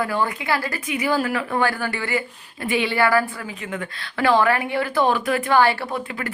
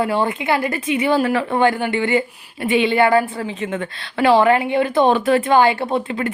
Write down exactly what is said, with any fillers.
നോറയ്ക്ക് കണ്ടിട്ട് ചിരി വന്നു വരുന്നുണ്ട് ഇവർ ജയിലിൽ ചാടാൻ ശ്രമിക്കുന്നത്. അപ്പോൾ നോറയാണെങ്കിൽ അവർ തോർത്ത് വെച്ച് വായൊക്കെ പൊത്തിപ്പിടിച്ച്